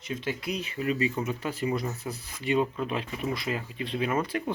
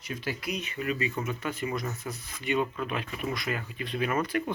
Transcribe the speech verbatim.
чи в такій любій комплектації можна це діло продати, тому що я хотів собі на мотоцикл